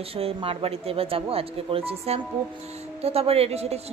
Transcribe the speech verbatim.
এসে মার বাড়িতে এবার যাবো, আজকে করেছি শ্যাম্পু। তো তারপর রেডি সেডি